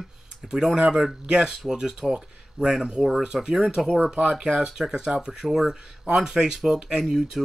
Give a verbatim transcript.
If we don't have a guest, we'll just talk random horror. So if you're into horror podcasts, check us out for sure on Facebook and YouTube.